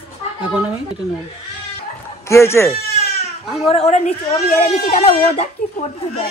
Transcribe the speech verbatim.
এখন আমি কেটে নেব। কি হয়েছে? আমি ওরা ওরা নিচে আমি এর নিচে কেন ও দেখ কি করতে দেয়।